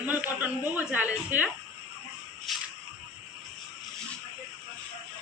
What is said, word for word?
Kamal cotton બહુ ચાલે છે।